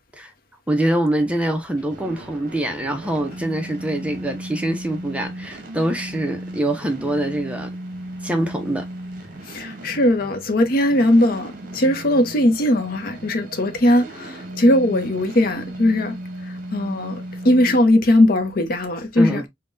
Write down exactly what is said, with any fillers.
我觉得我们真的有很多共同点，然后真的是对这个提升幸福感都是有很多的这个相同的。是的，昨天原本其实说到最近的话，就是昨天其实我有一点就是嗯、呃，因为上了一天班回家了，就是、嗯